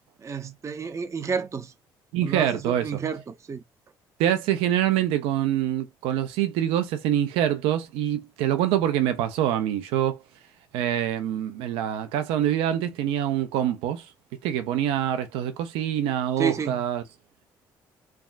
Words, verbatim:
Este, injertos. Injerto, eso. Injertos, sí. Se hace generalmente con, con los cítricos, se hacen injertos y te lo cuento porque me pasó a mí. Yo eh, en la casa donde vivía antes tenía un compost, ¿viste? Que ponía restos de cocina, Sí, sí. hojas.